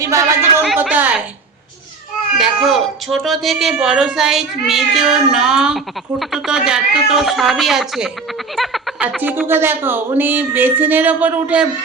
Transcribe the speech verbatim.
বাবা জীবন কোথায় দেখো, ছোট থেকে বড় সাইজ, মেজো, নখ, খুঁড়তুতো, জাটতুতো সবই আছে। আর চিকুকে দেখো, উনি বেসিনের ওপর উঠে